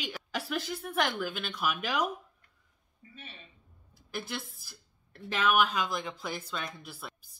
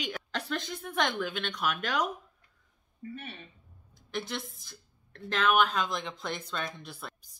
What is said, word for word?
especially since I live in a condo, mm-hmm. it just, now I have like a place where I can just like